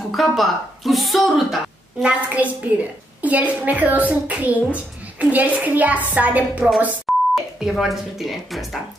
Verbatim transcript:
Cu capa, cu soruta. N-a scris bine. El spune că eu sunt cringe când el scria așa de prost. E vorba despre tine în ăsta.